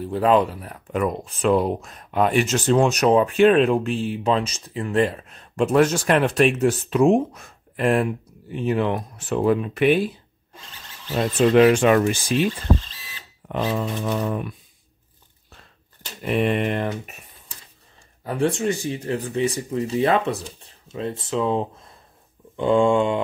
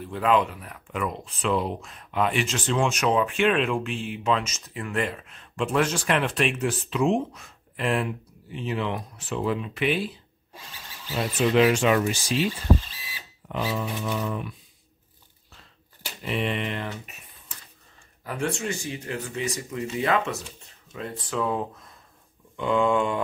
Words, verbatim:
without an app at all. So uh, it just, it won't show up here. It'll be bunched in there. But let's just kind of take this through and, you know, so let me pay. Right, so there's our receipt. Um, and, and this receipt is basically the opposite, right? So, uh,